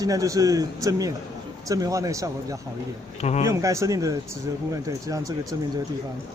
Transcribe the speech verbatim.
尽量就是正面，正面的话那个效果比较好一点，嗯、因为我们刚才设定的指的部分，对，就像这个正面这个地方。